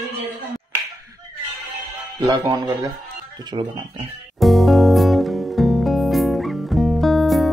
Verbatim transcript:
Light on कर दे तो चलो बनाते हैं।